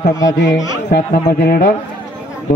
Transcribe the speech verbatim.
संघाचे सात नंबरचे रेडर